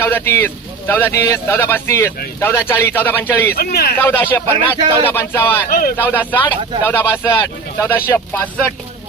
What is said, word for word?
चौदा तीस चौदा तीस चौदा पस्तीस चौदा चाळीस चौदा पंचेचाळीस चौदाशे पन्नास चौदा पंचावन्न चौदा साठ चौदा बासष्ट चौदाशे पासष्ट